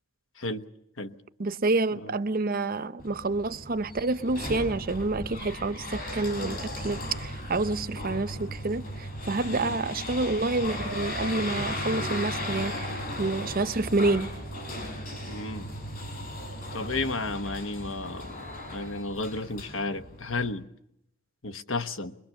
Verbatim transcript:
حلو، حلو. بس هي إمم. قبل ما ما اخلصها محتاجة فلوس يعني، عشان هما اكيد هيدفعوا لي السكن والاكل، عاوزة اصرف على نفسي وكده. فهبدأ اشتغل اونلاين من قبل ما اخلص الماستر يعني، مش هصرف منين. إمم. طب إيه ما ما يعني ما يعني أنا لغاية دلوقتي مش عارف هل يستحسن